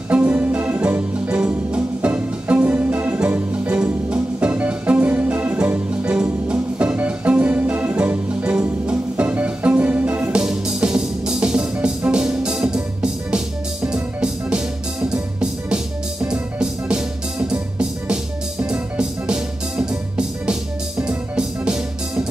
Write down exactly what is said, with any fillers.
(no speech)